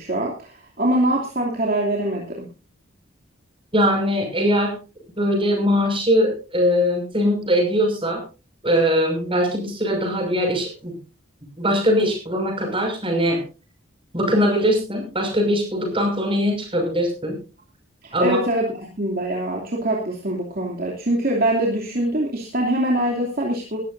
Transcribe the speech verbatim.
şu an. Ama ne yapsam karar veremedim. Yani eğer böyle maaşı e, seni mutlu ediyorsa e, belki bir süre daha diğer iş başka bir iş bulana kadar hani bakınabilirsin. Başka bir iş bulduktan sonra yine çıkabilirsin. Evet, Ama evet, aslında ya çok haklısın bu konuda. Çünkü ben de düşündüm, işten hemen ayrılsam iş bulup